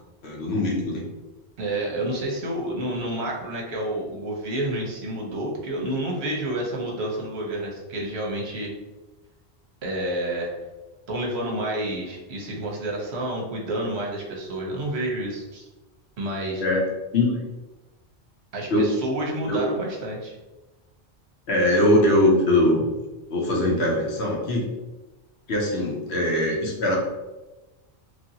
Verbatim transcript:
é, no micro, né? É, eu não sei se o, no, no macro, né, que é o, o governo em si mudou, porque eu não, não vejo essa mudança no governo, né, que eles realmente estão levando mais isso em consideração, cuidando mais das pessoas. Eu não vejo isso. Mas É, e as eu, pessoas mudaram eu, bastante. é, eu, eu, eu vou fazer uma intervenção aqui, e assim, é, espera